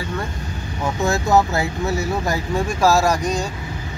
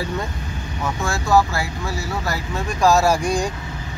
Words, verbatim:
में ऑटो है तो आप राइट में ले लो, राइट में भी कार आ गई एक,